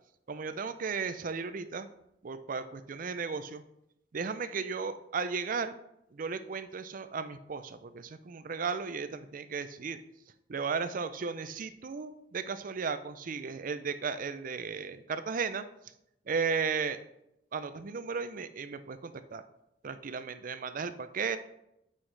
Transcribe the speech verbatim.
Como yo tengo que salir ahorita por para cuestiones de negocio, déjame que yo al llegar, yo le cuento eso a mi esposa, porque eso es como un regalo y ella también tiene que decidir. Le voy a dar esas opciones. Si tú de casualidad consigues el de, el de Cartagena, eh, anotas mi número y me, y me puedes contactar tranquilamente. Me mandas el paquete.